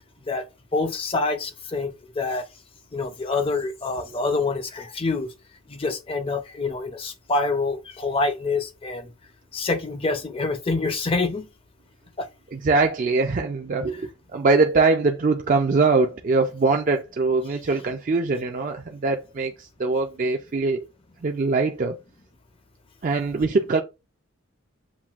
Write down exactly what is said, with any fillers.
that both sides think that you know the other uh, the other one is confused, you just end up you know in a spiral politeness and second guessing everything you're saying. Exactly. And uh, by the time the truth comes out, you have bonded through mutual confusion, you know, that makes the workday feel a little lighter. And we should cut